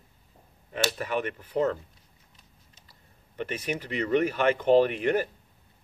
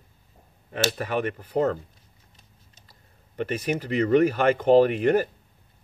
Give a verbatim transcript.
as to how they perform. But they seem to be a really high quality unit.